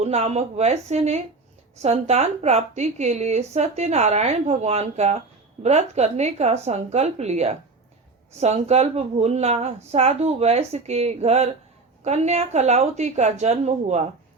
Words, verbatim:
नामक वैश्य ने संतान प्राप्ति के लिए सत्यनारायण भगवान का व्रत करने का संकल्प लिया। संकल्प भूलना। साधु वैश्य के घर कन्या कलावती का जन्म हुआ।